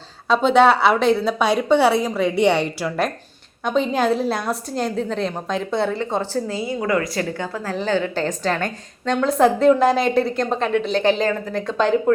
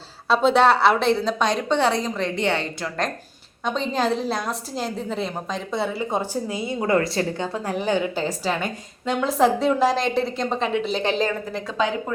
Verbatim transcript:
അപ്പോൾ ഇതാ അവിടെ ഇരുന്ന് പരിപ്പ് കറിയും റെഡി ആയിട്ടുണ്ട്. അപ്പോൾ ഇനി അതിൽ ലാസ്റ്റ് ഞാൻ എന്തെന്നറിയാമോ, പരിപ്പ് കറിയിൽ കുറച്ച് നെയ്യും കൂടെ ഒഴിച്ചെടുക്കുക. അപ്പോൾ നല്ലൊരു ടേസ്റ്റാണ്. നമ്മൾ സദ്യ ഉണ്ടാകാനായിട്ടിരിക്കുമ്പോൾ കണ്ടിട്ടില്ലേ കല്യാണത്തിനൊക്കെ പരിപ്പ്